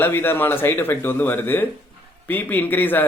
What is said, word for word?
பல விதமான side effect வந்து வருது. பிபி இன்க்ரீஸ் ஆகுது.